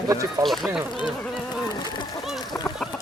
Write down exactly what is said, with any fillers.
Vou te falar.